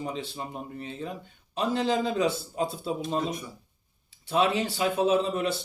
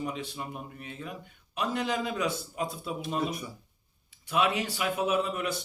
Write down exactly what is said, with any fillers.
Aleyhisselam'dan dünyaya giren. Annelerine biraz atıfta bulunalım. Lütfen. Tarihin sayfalarına böyle